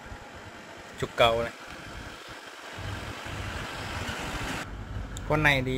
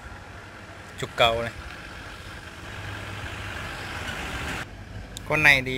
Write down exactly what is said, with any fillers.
trục cầu này. Con này thì